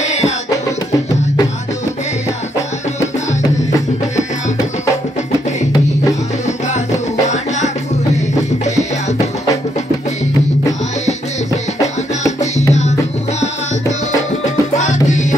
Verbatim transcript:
(no speech)